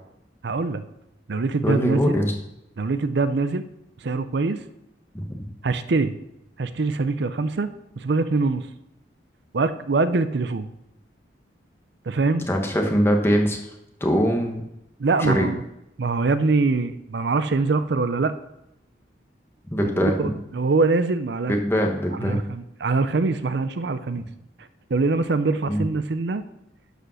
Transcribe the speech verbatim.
هقول لك لو لقيت تقول الدهب لي قول نازل، اسم. لو لقيت الدهب نازل سعره كويس، هشتري هشتري سبيكة خمسة وسبيكة اتنين ونص، وأك- وأجل التليفون. أنت فاهم؟ انت شايف ان ده بينزل تقوم لا ما هو، تشتريه؟ ما هو يا ابني ما معرفش هينزل أكتر ولا لا. هو بتبان. لو هو نازل مع على بتبان على بتبان. الخميس، على الخميس ما احنا هنشوف على الخميس. لو لقينا مثلا بيرفع سنة مم. سنة